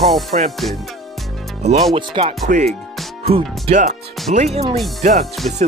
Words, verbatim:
Carl Frampton, along with Scott Quigg, who ducked, blatantly ducked Vasily